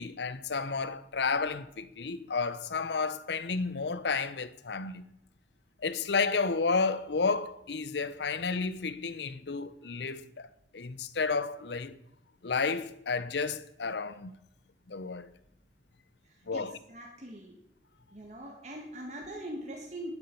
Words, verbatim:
and some are traveling quickly or some are spending more time with family. It's like a work, work is a finally fitting into lift instead of life, life adjust around the world. Work. Exactly. You know, and another interesting